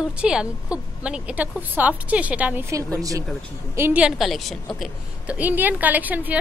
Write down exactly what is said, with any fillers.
উঠছি আমি খুব মানে এটা খুব সফট যে সেটা আমি ফিল করছি ইন্ডিয়ান কালেকশন ওকে তো ইন্ডিয়ান কালেকশন